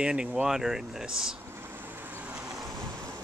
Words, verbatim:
Standing water in this.